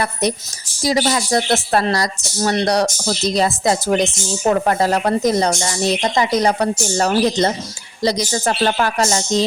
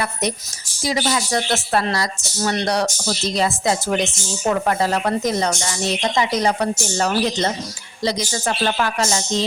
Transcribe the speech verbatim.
टाकते. तीळ भाजत असतानाच मंद होती गॅस, त्याच वेळेस मी पोळपाटाला पण तेल लावलं आणि एका ताटीला पण तेल लावून घेतलं. लगेचच आपला पाक आला की